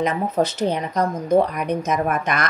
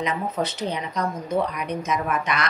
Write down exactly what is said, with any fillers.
వాళ్ళమ్మ ఫస్ట్ వెనక ముందు ఆడిన తర్వాత